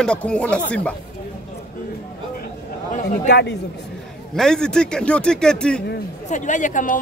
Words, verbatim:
kwenda kumuona Simba. Ni kadi hizo. Na hizi ticket ndio tiketi. Usajuaje kama